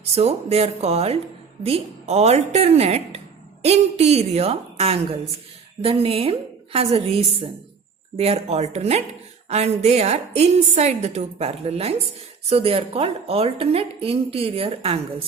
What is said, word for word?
So they are called the alternate interior angles. The name has a reason. They are alternate and they are inside the two parallel lines. So they are called alternate interior angles.